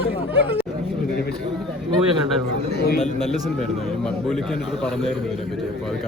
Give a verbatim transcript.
നല്ല സിനിമയായിരുന്നു. മക്ബൂലിക്ക് എൻ്റെ അടുത്ത് പറഞ്ഞായിരുന്നു ഇതിനെ പറ്റി. അപ്പോൾ അത്